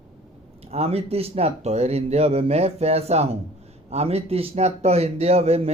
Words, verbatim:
আমি তৃষ্ণার্ত, এর হিন্দি হবে মে প্যাসা হুঁ। আমি তৃষ্ণার্ত হিন্দি হবে